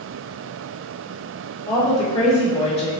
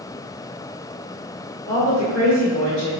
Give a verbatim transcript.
All but the Crazy Boy, James.